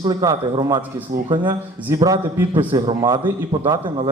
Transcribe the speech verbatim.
Скликати громадські слухання, зібрати підписи громади і подати належні